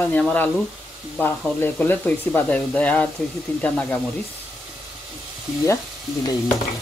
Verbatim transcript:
আমার আলু বা হলে করলে তৈছি বাদায় উদয় আর তৈছি তিনটা নাগামরিচ দিয়া দিলে